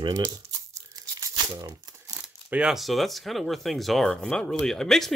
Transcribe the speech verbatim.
minute. So, but yeah, so that's kind of where things are. I'm not really, it makes me